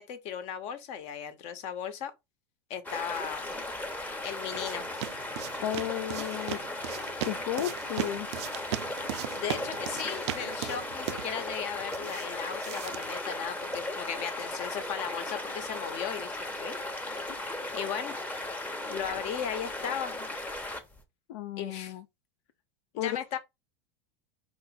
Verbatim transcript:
y tiró una bolsa y ahí dentro de esa bolsa estaba el menino. Oh, qué fuerte. De hecho que sí, pero yo ni siquiera llegué a ver la, el auto, la camioneta, nada, porque lo que mi atención se fue a la bolsa porque se movió y dije, ¿qué? Y bueno, lo abrí y ahí estaba. Oh. Y ya me estaba